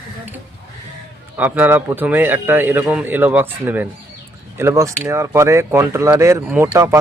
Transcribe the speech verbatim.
আপনারা প্রথমে একটা এরকম এলো বক্স নেবেন। এলো বক্স নেওয়ার পরে কন্ট্রোলারের মোটা